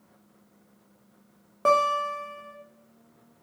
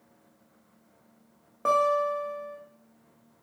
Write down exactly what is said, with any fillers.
(no speech)